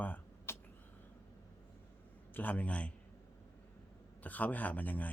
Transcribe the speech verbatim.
ว่าจะทำยังไงจะเข้าไปหามันยังไง